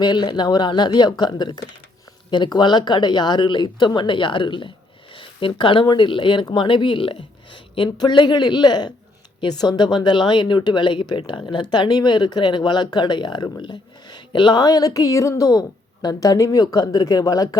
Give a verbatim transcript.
மேலே நான் ஒரு அனாதையாக உட்காந்துருக்கேன். எனக்கு வழக்காட யாரும் இல்லை, யுத்தம் பண்ண யாரும் இல்லை. என் கணவன் இல்லை, எனக்கு மனைவி இல்லை, என் பிள்ளைகள் இல்லை. என் சொந்த பந்தெல்லாம் என்னை விட்டு விலகி போயிட்டாங்க. நான் தனிமை இருக்கிறேன், எனக்கு வழக்காட யாரும் இல்லை. எல்லாம் எனக்கு இருந்தும் நான் தனிமை உட்காந்துருக்கேன். வழக்கா